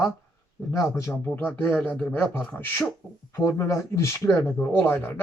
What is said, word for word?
Ne yapacağım burada? Değerlendirme yaparken şu formüle ilişkilerine göre olaylar